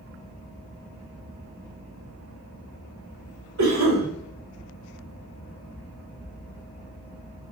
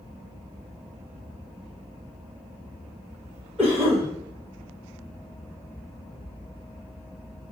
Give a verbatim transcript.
(no speech)